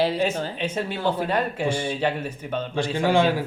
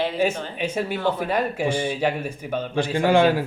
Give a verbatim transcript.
He visto, es, ¿eh? es el mismo no, final que sí. Jack el Destripador. Los que no lo ven